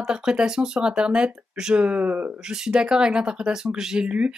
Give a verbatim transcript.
Interprétation sur internet, je, je suis d'accord avec l'interprétation que j'ai lue.